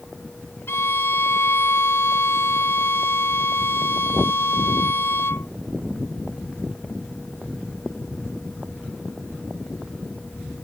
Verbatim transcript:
(no speech)